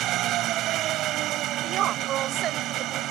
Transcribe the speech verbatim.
The opera will send for the